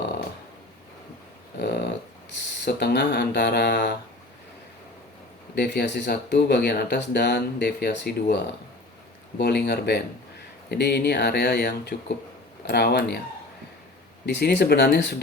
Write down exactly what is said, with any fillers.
uh, uh, setengah antara deviasi satu bagian atas dan deviasi dua Bollinger Band. Jadi ini area yang cukup rawan ya. Di sini sebenarnya sudah